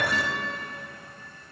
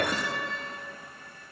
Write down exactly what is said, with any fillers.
(no speech)